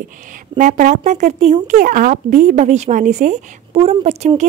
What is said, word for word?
मैं प्रार्थना करती हूँ कि आप भी भविष्यवाणी से पूर्व पश्चिम के